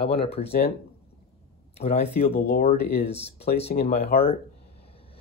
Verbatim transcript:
I want to present what I feel the Lord is placing in my heart